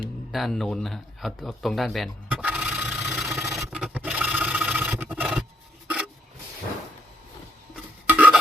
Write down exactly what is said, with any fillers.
ด้านนูนนะฮะเอาตรงด้านแบน